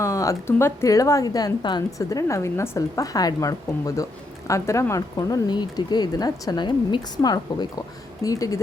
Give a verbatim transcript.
ಅದು ತುಂಬ ತೆಳುವಾಗಿದೆ ಅಂತ ಅನಿಸಿದ್ರೆ ನಾವು ಇನ್ನೂ ಸ್ವಲ್ಪ ಆ್ಯಡ್ ಮಾಡ್ಕೊಬೋದು. ಆ ಥರ ಮಾಡಿಕೊಂಡು ನೀಟಿಗೆ ಇದನ್ನು ಚೆನ್ನಾಗಿ ಮಿಕ್ಸ್ ಮಾಡ್ಕೋಬೇಕು. ನೀಟಿಗೆ